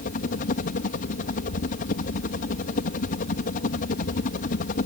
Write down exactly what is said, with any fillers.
(no speech)